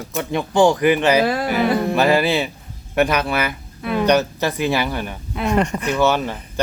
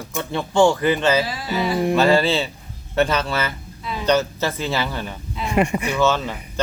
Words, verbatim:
กดยกโป้คืนไปมาแล้วนี่เป็นทักมาเจ้าเจ้าซื้อยังเหรอเนาะซื้อฮอนเหรอ